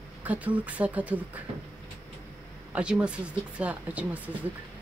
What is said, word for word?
Katılıksa katılık, acımasızlıksa acımasızlık.